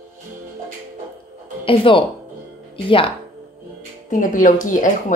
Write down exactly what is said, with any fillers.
Εδώ, για την επιλογή έχουμε